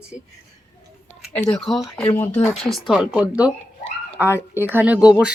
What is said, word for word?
এই দেখো এর মধ্যে আছে স্থলপদ্ম আর এখানে গোবর